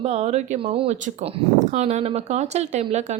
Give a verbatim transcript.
ரொம்ப ஆரோக்கியமாகவும் வச்சுக்கும். ஆனால் நம்ம காய்ச்சல் டைமில் கண்